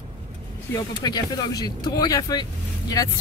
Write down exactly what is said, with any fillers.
Puis ils ont pas pris un café, donc j'ai trois cafés gratuits.